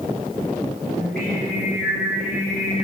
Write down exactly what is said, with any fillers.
(no speech)